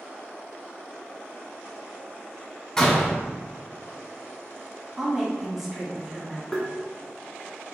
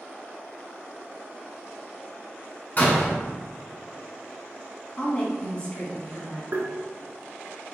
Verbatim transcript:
I'll make things straight for her.